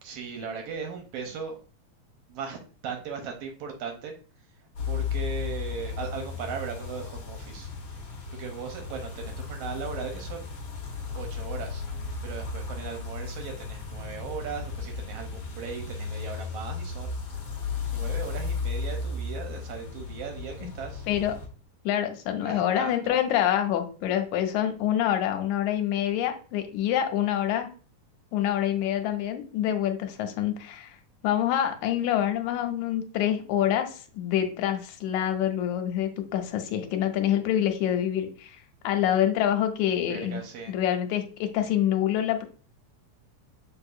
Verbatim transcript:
Sí, la verdad que es un peso bastante, bastante importante porque al, al comparar, ¿verdad? Con lo de home office. Porque vos, bueno, tenés tu jornada laboral que son ocho horas, pero después con el almuerzo ya tenés nueve horas, después si tenés algún break tenés media hora más y son nueve horas y media de tu vida, o sea, de tu día a día que estás Pero, claro, son nueve horas gastando. dentro del trabajo, pero después son una hora, una hora y media de ida, una hora, una hora y media también de vuelta. O sea, son, vamos a, a englobar nomás a un, un tres horas de traslado luego desde tu casa, si es que no tenés el privilegio de vivir al lado del trabajo, Cerca, que sí. realmente es, es casi nulo la,